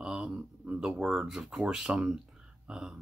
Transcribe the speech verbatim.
um, the words. Of course, some uh,